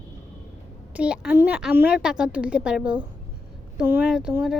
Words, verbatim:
তাহলে আমরা আমরাও টাকা তুলতে পারবো। তোমরা তোমরা